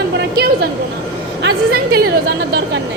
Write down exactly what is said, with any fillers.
জানবো না, কেউ জানবো না। আজিজ আঙ্কেলেরও জানার দরকার নেই।